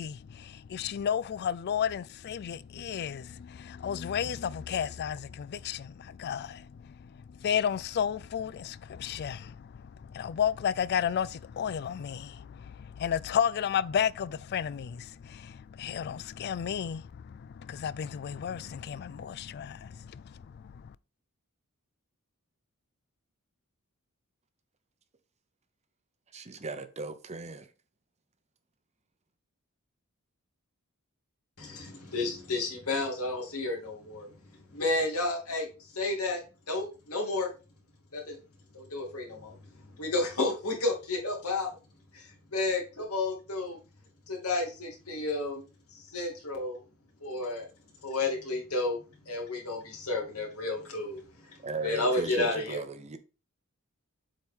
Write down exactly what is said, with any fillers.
if she know who her Lord and Savior is. I was raised off of cast irons and conviction, my God. Fed on soul food and scripture. And I walk like I got anointed oil on me. And a target on my back of the frenemies. But hell don't scare me, because I've been through way worse and came out moisturized. She's got a dope pen. Did, did she bounce? I don't see her no more. Man, y'all, hey, say that. Don't, no more. Nothing. Don't do it free no more. We go, we go get up out. Man, come on through tonight, six p.m. Central for Poetically Dope, and we gonna be serving that real cool. Man, I'm gonna get out of here.